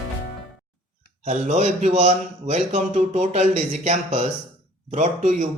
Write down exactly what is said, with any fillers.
Hello everyone, welcome to Total Digi Campus brought to you